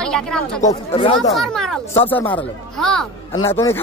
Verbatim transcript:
सब sir मारल हाँ।